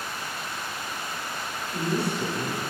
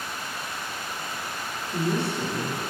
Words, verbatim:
She used to be.